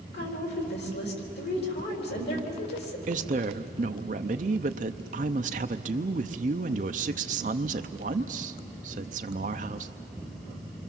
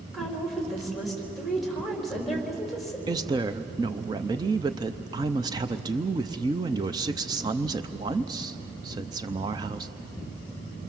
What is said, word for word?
Gone over this list three times, and there isn't a... Is there no remedy but that I must have ado with you and your six sons at once? Said Sir Marhaus.